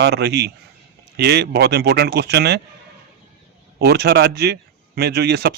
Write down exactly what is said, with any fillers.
रही? ये बहुत इंपॉर्टेंट क्वेश्चन है। ओरछा राज्य में जो ये सब